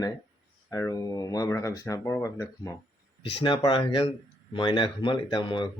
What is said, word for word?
নাই আৰু মই বঢ়াকৈ বিচনাৰ পৰা এইফালে ঘুমাওঁ। বিচনাৰ পৰা আহি গ'ল মইনা ঘুমাল, এতিয়া মই